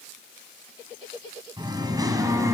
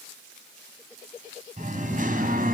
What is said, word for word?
(no speech)